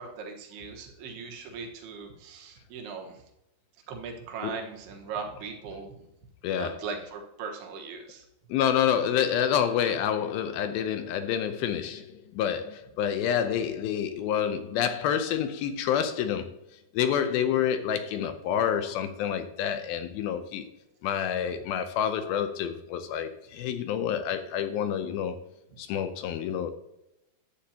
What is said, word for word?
that it's used usually to, you know, commit crimes and rob people, Yeah. not like for personal use. No, no, no. The- uh, no, wait. I, w- I didn't. I didn't finish. But but yeah, they they well that person he trusted him. They were they were like in a bar or something like that, and you know he my my father's relative was like, hey, you know what? I I wanna you know smoke some you know